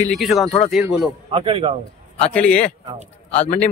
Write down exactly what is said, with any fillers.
लिखी शुगर थोड़ा तेज बोलो। अकेली है आज मंडी